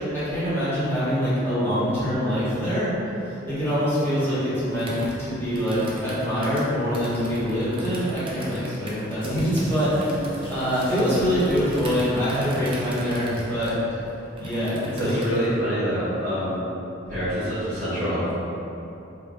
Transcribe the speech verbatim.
I can't imagine having, like, a long-term life there. Like, it almost feels like it's meant to be, like, admired more than to be lived in. I can't really explain what that means, but, uh, it was really beautiful, and I had a great time there, but yeah, It's it's like really funny that, um, Paris is such a central